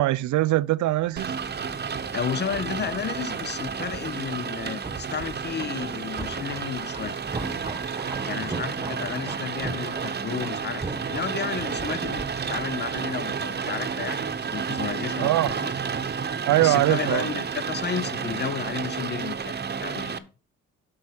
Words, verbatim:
ماشي زي زي الداتا اناليسيس. هو شبه الداتا اناليسيس، بس الفرق ان بتستعمل فيه ماشين ليرنينج شويه. يعني مش عارف الداتا اناليسيس ده بيعمل كنترول مش عارف ايه، انما بيعمل الرسومات اللي بتتعامل مع كده لو عارفها يعني. اه ايوه عارفها. الداتا ساينس بيزود عليه ماشين ليرنينج.